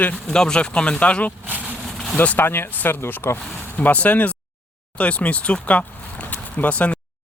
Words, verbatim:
dobrze w komentarzu, dostanie serduszko. Baseny to jest miejscówka, baseny